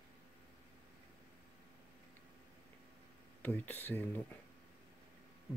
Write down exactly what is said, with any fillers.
ドイツ製の